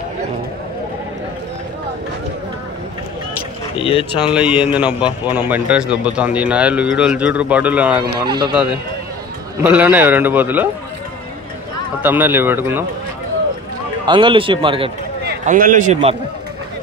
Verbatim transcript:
ఏ channel ఏంది నబ్బా పోనబ్బా interest దొబ్బుతుంది నాయలు వీడియోలు చూడరు పడులు నాకు మండుతుంది మళ్ళీ రెండు బదులు తమ్ముళ్ళు పెట్టుకుందాం అంగళ్ళు షీప్ మార్కెట్ అంగళ్ళు షీప్ మార్కెట్